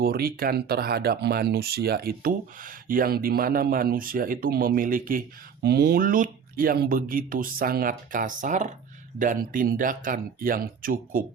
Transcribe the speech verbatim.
kategorikan terhadap manusia itu, yang dimana manusia itu memiliki mulut yang begitu sangat kasar dan tindakan yang cukup